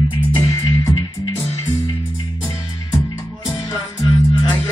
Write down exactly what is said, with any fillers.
(no speech)